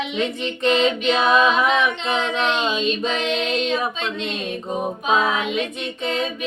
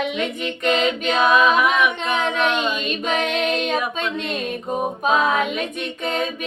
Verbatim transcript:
लाल जी के ब्याह कराई बे अपने गोपाल जी के